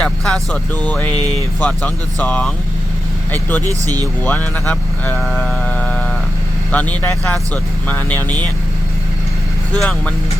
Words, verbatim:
จับค่าสดดูไอ้ Ford สองจุดสอง ไอ้ตัวที่สี่หัวนะครับเอ่อตอนนี้ได้ค่าสดมาแนวนี้เครื่องมัน